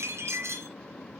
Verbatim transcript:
(no speech)